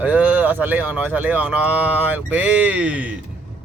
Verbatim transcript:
เออเอาสาเล้งออกหน่อยสาเล้งออกหน่อยลูกพี่